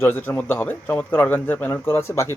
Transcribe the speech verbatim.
জর্জেটের মধ্যে হবে, চমৎকার অর্গানজার প্যানেল করা আছে। বাকি